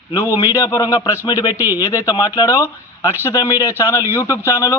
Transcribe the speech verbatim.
నువ్వు మీడియా పరంగా press meet పెట్టి ఏదైతే మాట్లాడో Akshata media channel YouTube channel